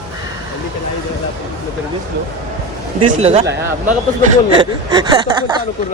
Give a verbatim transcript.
दिसलं का? मगापासून बोललो चालू करू